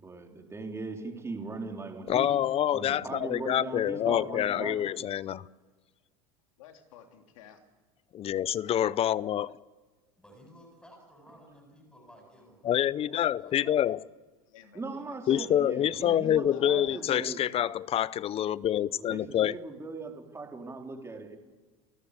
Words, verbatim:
But the thing is, he keep running like when. Oh, oh, when that's how they got there. Oh, okay, I get what you're saying now. That's fucking cap. Yeah, Shedeur ball him up. But he looked faster running than people like him. Oh yeah, he does. He does. No, I'm not he showed, he showed his ability to escape out the pocket a little bit, extend the play. His ability out the pocket, when I look at it,